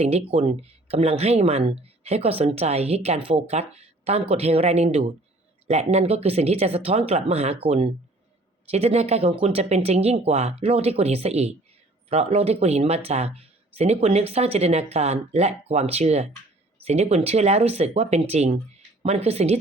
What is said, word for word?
สิ่งที่คุณกำลังให้มันให้ความสนใจให้การโฟกัสตามกฎแห่งแรงดึงดูดและนั่นก็คือสิ่งที่จะสะท้อนกลับมาหาคุณจินตนาการของคุณจะเป็นจริงยิ่งกว่าโลกที่คุณเห็นซะอีกเพราะโลกที่คุณเห็นมาจากสิ่งที่คุณนึกสร้างจินตนาการและความเชื่อสิ่งที่คุณเชื่อแล้วรู้สึกว่าเป็นจริงมันคือสิ่งที่